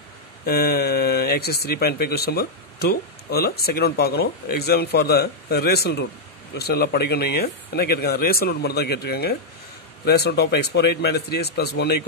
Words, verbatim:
exercise three point five question number two அதல second one பார்க்கணும் exam for the rational root question எல்லாம் படிக்கணும் நீங்க என்ன கேட்டிருக்காங்க ரேஷனல் ரூட் மட்டும் தான் கேட்டிருக்காங்க rational root of x power eight minus three x plus one